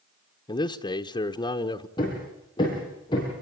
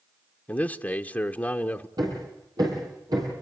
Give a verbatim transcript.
In this stage, there is not enough